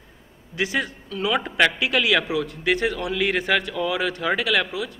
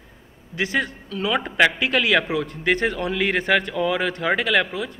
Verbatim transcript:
This is not practically approach. This is only research or theoretical approach.